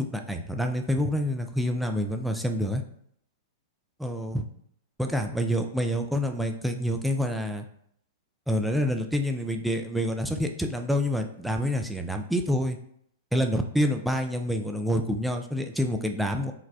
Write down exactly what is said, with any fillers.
chụp lại ảnh nó đăng lên Facebook đấy, nên là khi hôm nào mình vẫn vào xem được ấy. Ờ, với cả mày nhớ mày nhớ có là mày nhiều cái gọi là ờ đấy là lần đầu tiên nhưng mình để mình còn đã xuất hiện trước đám đông, nhưng mà đám ấy là chỉ là đám ít thôi. Cái lần đầu tiên mà ba anh em mình còn ngồi cùng nhau xuất hiện trên một cái đám